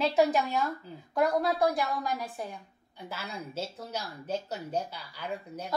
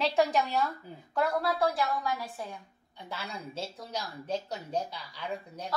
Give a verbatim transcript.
내 통장이요? 응. 그럼 엄마 통장 엄마 냈어요. 나는 내 통장은 내 건 내가 알아서 내가